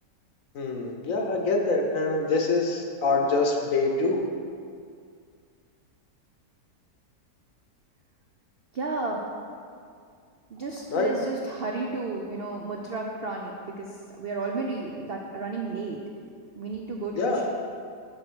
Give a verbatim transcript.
Hmm. Yeah, I get that. And this is our just day two. Yeah, just Right? let's just hurry to, you know, Uttarakhand because we are already that running late. We need to go to the Yeah. gym.